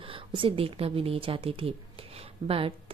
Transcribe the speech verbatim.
उसे देखना भी नहीं चाहते थे। बट